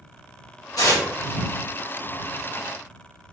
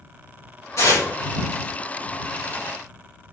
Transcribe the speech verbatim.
(no speech)